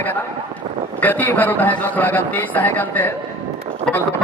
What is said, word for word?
गति भरू है जो स्वागत तीस सेकंड